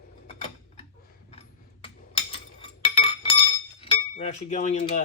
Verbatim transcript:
We're actually going in the